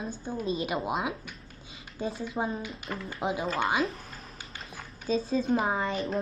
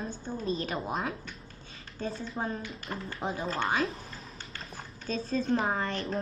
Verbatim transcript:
is the little one. This is one the other one. This is my